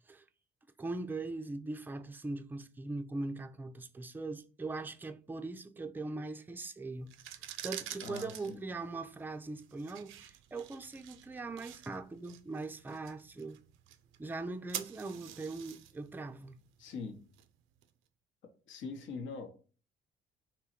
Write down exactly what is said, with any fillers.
Com inglês e de fato assim de conseguir me comunicar com outras pessoas, eu acho que é por isso que eu tenho mais receio. Tanto que quando eu Ah, vou sim. criar uma frase em espanhol, eu consigo criar mais rápido, mais fácil. Já no inglês não, eu tenho, eu travo. Sim, sim, sim, não.